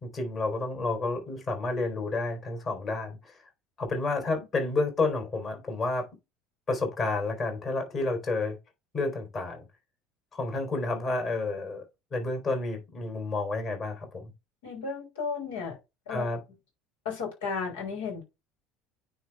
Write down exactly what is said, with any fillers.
จริง ๆ เราก็ต้อง เราก็สามารถเรียนรู้ได้ทั้ง สอง ด้าน เอาเป็นว่า ถ้าเป็นเบื้องต้นของผมอะ ผมว่าประสบการณ์แล้วกัน ถ้าเรา ที่เราเจอเรื่องต่าง ๆ ของทางคุณน่ะครับว่า เอ่อ ในเบื้องต้นมี มีมุมมองว่ายังไงบ้างครับผม? ในเบื้องต้นเนี่ย เอ่อ ครับ ประสบการณ์ อันนี้เห็น